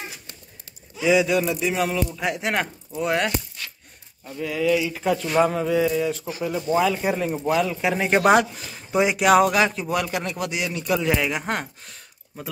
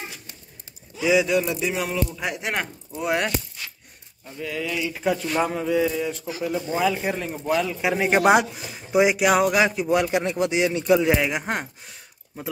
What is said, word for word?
ये जो नदी में हम लोग उठाए थे ना वो है। अभी ये ईंट का चूल्हा में अभी इसको पहले बॉयल कर लेंगे। बॉयल करने के बाद तो ये क्या होगा कि बॉयल करने के बाद ये निकल जाएगा। हाँ